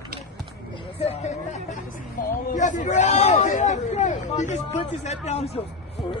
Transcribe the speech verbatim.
Yes, bro! He just puts his head down and goes.